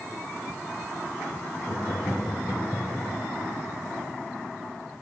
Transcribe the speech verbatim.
(no speech)